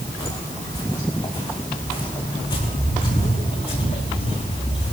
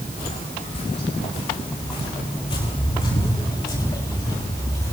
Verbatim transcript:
(no speech)